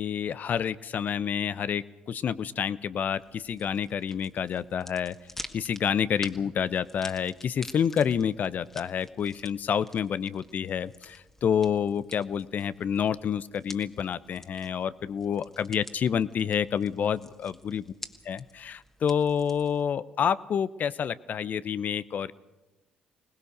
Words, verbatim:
कि हर एक समय में, हर एक कुछ न कुछ टाइम के बाद किसी गाने का रीमेक आ जाता है, किसी गाने का रीबूट आ जाता है, किसी फ़िल्म का रीमेक आ जाता है, कोई फ़िल्म साउथ में बनी होती है, तो वो क्या बोलते हैं फिर नॉर्थ में उसका रीमेक बनाते हैं और फिर वो कभी अच्छी बनती है, कभी बहुत अ, बुरी बनती है। तो आपको कैसा लगता है ये रीमेक और